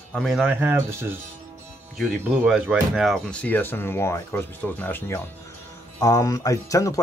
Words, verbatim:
I mean, I have, this is Judy Blue Eyes right now from C S N Y, Crosby, Stills, Nash and Young. Um, I tend to play